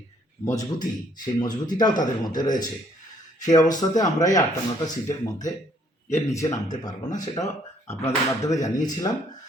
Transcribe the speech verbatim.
মজবুতি, সেই মজবুতিটাও তাদের মধ্যে রয়েছে। সেই অবস্থাতে আমরা এই আটান্নটা সিটের মধ্যে এর নিচে নামতে পারবো না, সেটাও আপনাদের মাধ্যমে জানিয়েছিলাম।